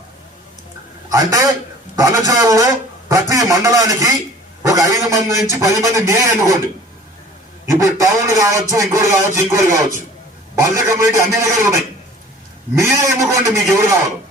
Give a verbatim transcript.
అంటే బలజాల్లో ప్రతి మండలానికి ఒక ఐదు మంది నుంచి పది మంది మీరే ఎన్నుకోండి. ఇప్పుడు టౌన్ కావచ్చు, ఇంకోటి కావచ్చు, ఇంకోటి కావచ్చు, బలజ కమ్యూనిటీ అన్ని దగ్గర ఉన్నాయి. మీరే ఎన్నుకోండి మీకు ఎవరు కావాలి.